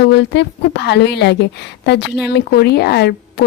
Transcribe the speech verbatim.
বলতে খুব ভালোই লাগে, তার জন্য আমি করি। আর